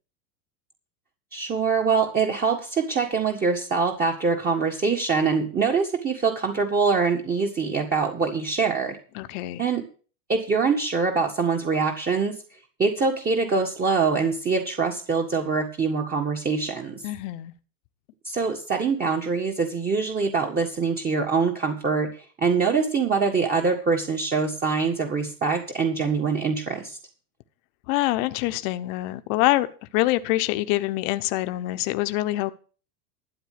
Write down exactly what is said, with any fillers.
Sure. Well, it helps to check in with yourself after a conversation and notice if you feel comfortable or uneasy about what you shared. Okay. And if you're unsure about someone's reactions, it's okay to go slow and see if trust builds over a few more conversations. Hmm. So, setting boundaries is usually about listening to your own comfort and noticing whether the other person shows signs of respect and genuine interest. Wow, interesting. Uh, well, I r- really appreciate you giving me insight on this. It was really helpful.